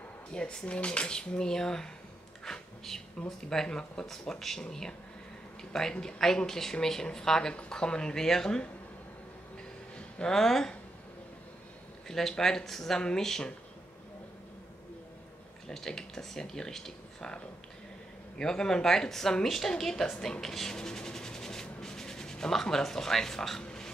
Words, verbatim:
Jetzt nehme ich mir, ich muss die beiden mal kurz watchen hier, die beiden, die eigentlich für mich in Frage gekommen wären. Na, vielleicht beide zusammen mischen. Vielleicht ergibt das ja die richtige Farbe. Ja, wenn man beide zusammen mischt, dann geht das, denke ich. Dann machen wir das doch einfach.